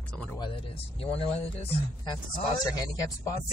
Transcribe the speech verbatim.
I wonder why that is. You wonder why that is? Half the spots oh, yeah. are handicap spots.